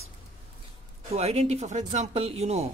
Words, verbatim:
To identify, for example, you know